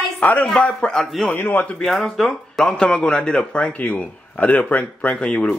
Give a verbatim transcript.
I don't buy prank. You know, you know what, to be honest though? Long time ago when I did a prank on you. I did a prank prank on you with,